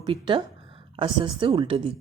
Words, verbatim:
পিঠটা আস্তে আস্তে উল্টে দিচ্ছি।